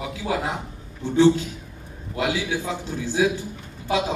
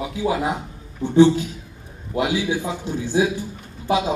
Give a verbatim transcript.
wakiwa na bunduki walinde factory zetu mpaka